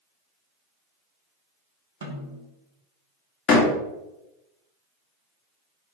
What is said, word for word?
(no speech)